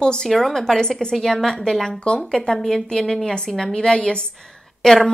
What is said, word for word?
Serum, me parece que se llama, de Lancôme, que también tiene niacinamida y es hermoso.